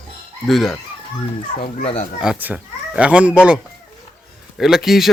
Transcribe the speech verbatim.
দুই দাঁত। হুম, সবগুলা দাঁত। আচ্ছা, এখন বলো এগুলা কি হিসেবে